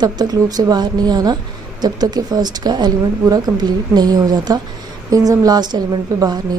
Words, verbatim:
तब तक लूप से बाहर नहीं आना जब तक कि फर्स्ट का एलिमेंट पूरा कंप्लीट नहीं हो जाता, मीन्स हम लास्ट एलिमेंट पे बाहर नहीं